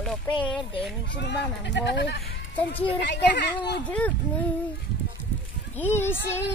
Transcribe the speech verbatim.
Lope đến silman boy, cancir ke bujuk ni, isi.